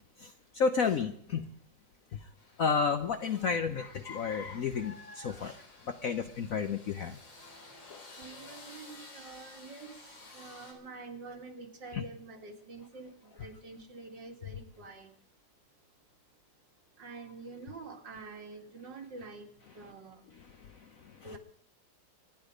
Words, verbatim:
So tell me, uh, what environment that you are living so far? What kind of environment you have? Mm, uh, yes, uh, my environment which I live, my residential residential area is very quiet, and you know I do not like uh,